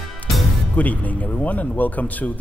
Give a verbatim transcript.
Good evening, everyone, and welcome to